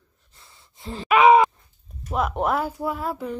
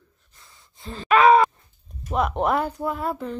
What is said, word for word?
What? What? What happened?